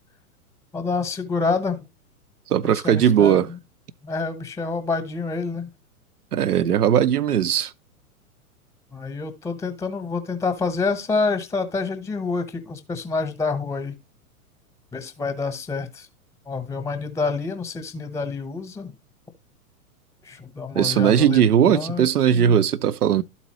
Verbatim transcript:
Pra dar uma segurada. Só pra Esse ficar de boa. mistério. É, o bicho é roubadinho ele, né? É, ele é roubadinho mesmo. Aí eu tô tentando, vou tentar fazer essa estratégia de rua aqui com os personagens da rua aí. Ver se vai dar certo. Ó, ver uma Nidalee, não sei se Nidalee usa. Deixa eu dar uma olhada Personagem de ali no rua? Que personagem de rua ranking. você tá falando?